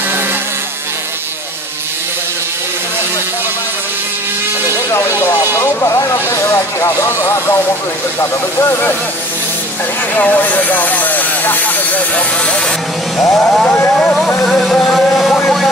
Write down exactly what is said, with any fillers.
En hier gaan we dan... Ja,